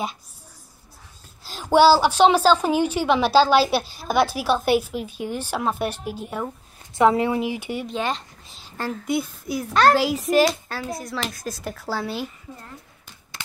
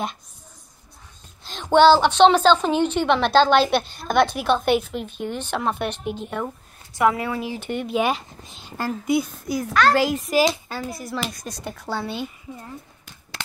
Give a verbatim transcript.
Yeah. Well, I've saw myself on YouTube and my dad liked it. I've actually got thirty-three views on my first video. So I'm new on YouTube, yeah. And this is Gracie and this is my sister Clemmy. Yeah.